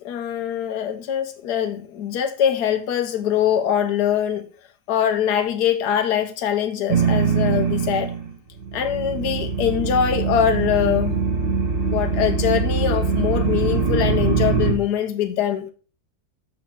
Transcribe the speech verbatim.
uh, just uh, just they help us grow or learn or navigate our life challenges, as uh, we said, and we enjoy or uh, what a journey of more meaningful and enjoyable moments with them.